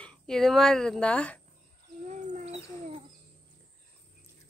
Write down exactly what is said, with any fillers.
இது மாதிரி இருந்தா